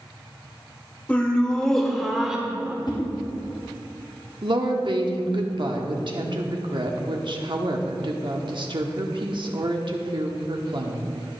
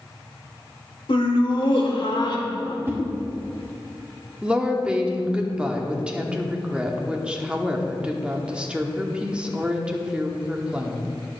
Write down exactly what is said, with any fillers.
Aloha. Laura bade him good-bye with tender regret, which, however, did not disturb her peace or interfere with her plan.